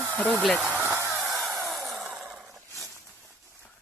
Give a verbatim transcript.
роблять.